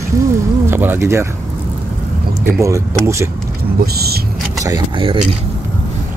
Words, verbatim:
Coba lagi, Jar. Oke, boleh tembus ya? Tembus. Sayang air ini.